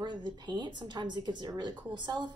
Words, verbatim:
over the paint. Sometimes it gives it a really cool cellophane